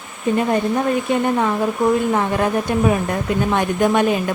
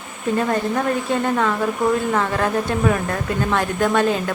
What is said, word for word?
പിന്നെ വരുന്ന വഴിക്ക് തന്നെ നാഗർകോവിൽ നാഗരാജ ടെമ്പിളുണ്ട്, പിന്നെ മരുതമലയുണ്ട്.